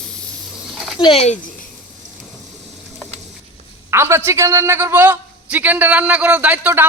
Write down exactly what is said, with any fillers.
এই যে আমরা চিকেন রান্না করব। চিকেনটা রান্না করার দায়িত্বটা